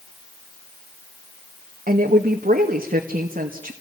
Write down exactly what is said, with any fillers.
And it would be Braley's fifteen cents